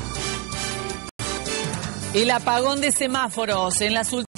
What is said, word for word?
El apagón de semáforos en las últimas